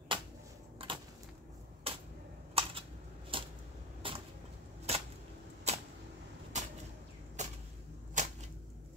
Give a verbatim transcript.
(no speech)